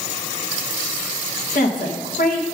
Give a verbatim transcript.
That's a great